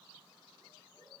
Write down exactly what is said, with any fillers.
(no speech)